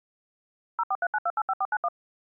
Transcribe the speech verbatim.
(no speech)